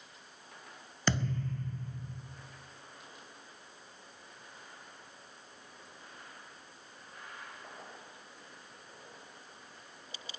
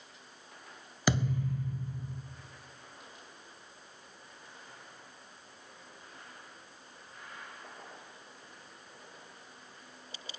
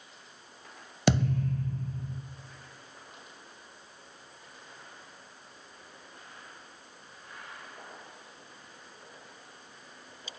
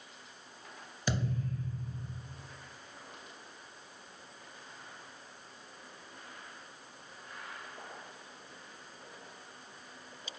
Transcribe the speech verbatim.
(no speech)